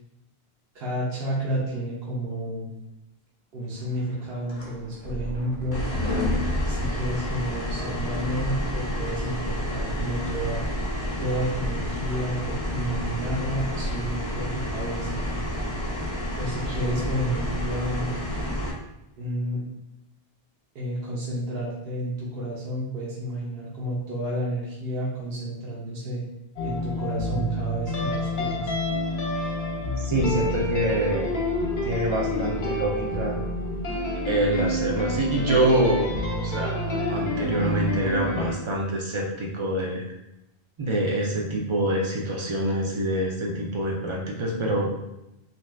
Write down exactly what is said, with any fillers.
cada chakra tiene como un significado. Entonces, por ejemplo, si quieres como ser más lento, puedes intentar como llevar toda tu energía iluminada a subir por tu cabeza. O si quieres, por ejemplo, mm, eh, concentrarte en tu corazón, puedes imaginar como toda la energía concentrándose en tu corazón cada vez que respiras. Sí, siento que tiene bastante lógica el hacerlo así. Y yo, o sea, anteriormente era bastante escéptico de, de ese tipo de situaciones y de este tipo de prácticas, pero